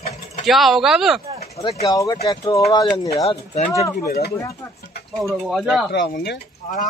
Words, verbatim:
क्या होगा अब? अरे क्या होगा, ट्रैक्टर और आ जाएंगे यार, टेंशन क्यों ले रहा तू? ट्रैक्टर आएंगे।